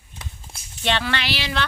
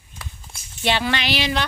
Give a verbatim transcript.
อย่างในเห็นปะ